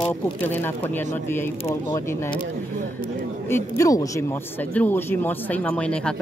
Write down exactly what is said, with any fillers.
okupili nakon jedno dvije i pol godine i družimo se, družimo se, imamo i nekakve